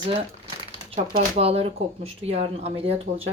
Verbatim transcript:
Çapraz bağları kopmuştu. Yarın ameliyat olacak.